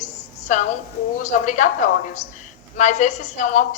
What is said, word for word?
são os obrigatórios, mas esses são